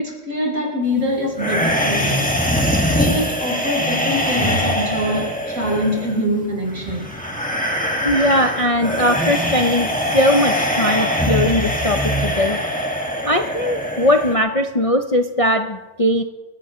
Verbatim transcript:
It's clear that neither is better. Experiences offer different kinds of joy, challenge, and human connection. Yeah, and after spending so much time exploring this topic today, I think what matters most is that gate